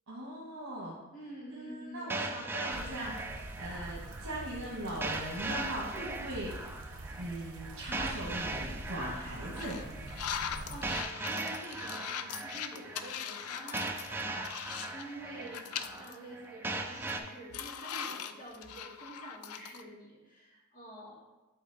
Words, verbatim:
哦，嗯，那我想问一下，呃，家里的老人的话，会不会嗯插手你管孩子呢？哦，因为这个孩子也有我刚才讲的，因为呃，这个孩子是出生以后教育就偏向于是以呃